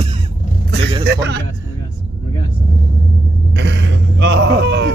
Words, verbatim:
More gas, more gas, more gas, more gas. Oh.